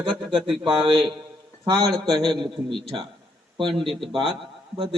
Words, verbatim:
जगत गति पावे, फाड़ कहे मुख मीठा, पंडित बात बदे।